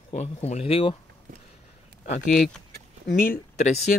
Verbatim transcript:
como les digo, aquí hay mil trescientos